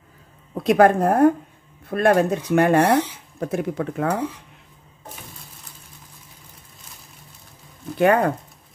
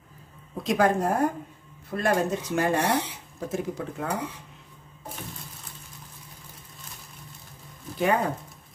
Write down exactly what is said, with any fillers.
Okay பாருங்கள், ஃபுல்லாக வெந்துருச்சு மேலே. இப்போ திருப்பி போட்டுக்கலாம். ஓகே,